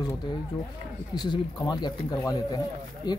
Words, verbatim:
होते हैं जो किसी से भी कमाल की एक्टिंग करवा लेते हैं। एक